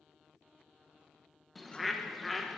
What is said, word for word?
(no speech)